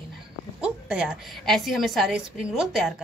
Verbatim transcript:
तैयार। ऐसे हमें सारे स्प्रिंग रोल तैयार कर